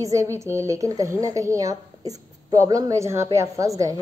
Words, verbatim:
चीज़ें भी थी, लेकिन कहीं ना कहीं आप इस प्रॉब्लम में जहाँ पे आप फंस गए हैं